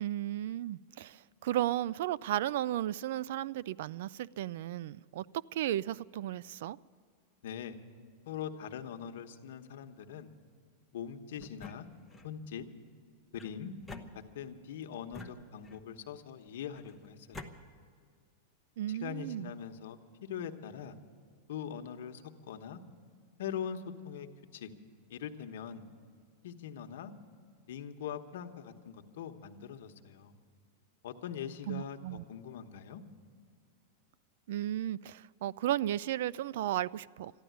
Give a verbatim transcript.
음. 그럼 서로 다른 언어를 쓰는 사람들이 만났을 때는 어떻게 의사소통을 했어? 네, 서로 다른 언어를 쓰는 사람들은 몸짓이나 손짓, 그림 같은 비언어적 방법을 써서 이해하려고 했어요. 시간이 음. 지나면서 필요에 따라 두 언어를 섞거나 새로운 소통의 규칙, 이를테면 피진어나 링구아 프랑카 같은 것도 만들어졌어요. 어떤 예시가 더 궁금한가요? 음. 어 그런 예시를 좀 더 알고 싶어.